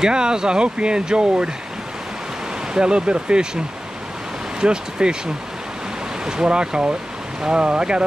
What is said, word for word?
Guys, I hope you enjoyed that little bit of fishing. Just the fishing is what I call it. Uh, I got